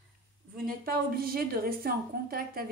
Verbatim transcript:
Vous n'êtes pas obligé de rester en contact avec